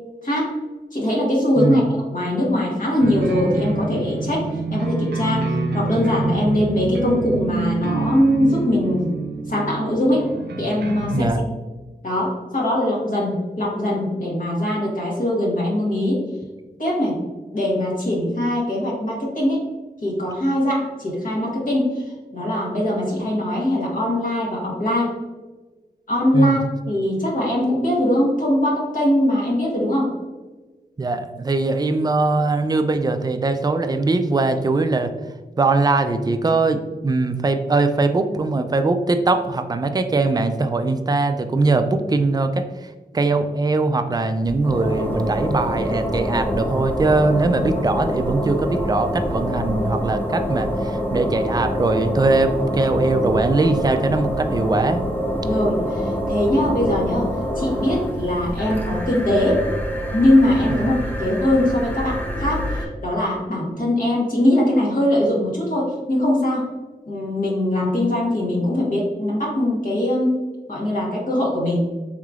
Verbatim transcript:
khác. Chị thấy là cái xu hướng này ở ngoài nước ngoài khá là nhiều rồi, thì em có thể check, em có thể kiểm tra, hoặc đơn giản là em lên mấy cái công cụ mà nó giúp mình sáng tạo nội dung ấy, thì em ờ, xem xem. Dạ. Đó, sau đó là lọc dần lọc dần để mà ra được cái slogan mà em ưng ý. Tiếp này, để mà triển khai kế hoạch marketing ấy thì có hai dạng triển khai marketing. Đó là bây giờ mà chị hay nói là online và offline. Online Ừ. thì chắc là em cũng biết rồi đúng không, thông qua các kênh mà em biết rồi đúng không? Dạ, thì em ờ, như bây giờ thì đa số là em biết qua chủ yếu là về online thì chỉ có um, face, ơi, Facebook, đúng rồi, Facebook, TikTok, hoặc là mấy cái trang mạng xã hội Insta thì cũng nhờ booking ờ, các ca o lờ hoặc là những người mình đẩy bài hay chạy ad được thôi, chứ nếu mà biết rõ thì em vẫn chưa có biết rõ cách vận hành hoặc là cách mà để chạy ad rồi thuê ca o lờ rồi quản lý sao cho nó một cách hiệu quả. Rồi, thế nhá, bây giờ nhá, chị biết là em có kinh tế, nhưng mà em có một cái hơn so với các bạn khác, đó là bản thân em, chị nghĩ là cái này hơi lợi dụng một chút thôi, nhưng không sao. Ừm, Mình làm kinh doanh thì mình cũng phải biết nắm bắt cái ừm, gọi như là cái cơ hội của mình.